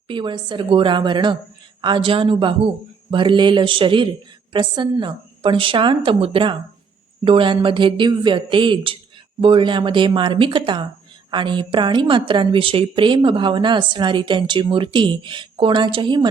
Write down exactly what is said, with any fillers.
पिवळसर गोरा वर्ण, आजानुबाहू, भरलेलं शरीर, प्रसन्न पण शांत मुद्रा, डोळ्यांमध्ये दिव्य तेज, बोलण्यामध्ये मार्मिकता आणि प्राणीमात्रांविषयी प्रेम भावना असणारी त्यांची मूर्ती कोणाच्याही